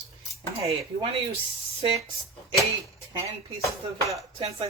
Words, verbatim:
And hey, if you want to use six, eight, ten pieces of uh, ten slices